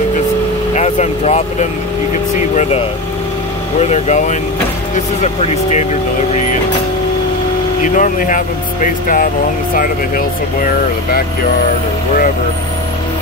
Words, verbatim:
Because as I'm dropping them, you can see where the where they're going. This is a pretty standard delivery. You, you normally have them spaced out along the side of a hill somewhere, or the backyard, or wherever.